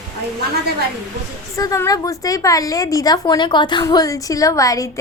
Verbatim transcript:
তো তোমরা বুঝতেই পারলে দিদা ফোনে কথা বলছিল বাড়িতে।